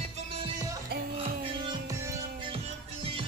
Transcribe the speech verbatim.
(no speech)